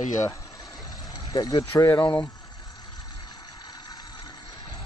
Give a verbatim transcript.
They uh, got good tread on them.